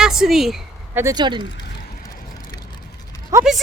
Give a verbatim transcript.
Capacity. అది చూడండి.